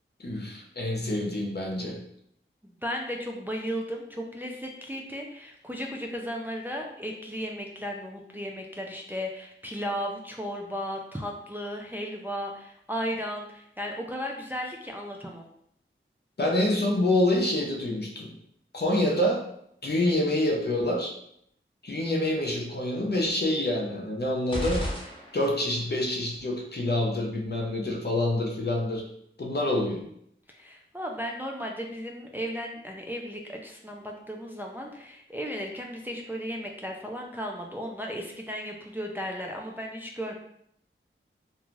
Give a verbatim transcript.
Üf, en sevdiğim bence. Ben de çok bayıldım. Çok lezzetliydi. Koca koca kazanlarda etli yemekler, nohutlu yemekler işte pilav, çorba, tatlı, helva, ayran. Yani o kadar güzeldi ki anlatamam. Ben en son bu olayı şeyde duymuştum. Konya'da düğün yemeği yapıyorlar. Düğün yemeği meşhur Konya'nın ve şey yani hani ne onun adı? Dört çeşit, beş çeşit yok pilavdır, bilmem nedir falandır filandır. Bunlar oluyor. Ama ben normalde bizim evlen hani evlilik açısından baktığımız zaman evlenirken bizde hiç böyle yemekler falan kalmadı. Onlar eskiden yapılıyor derler ama ben hiç görmedim.